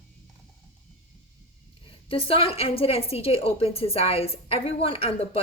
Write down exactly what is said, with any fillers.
The song ended and C J opened his eyes. Everyone on the bus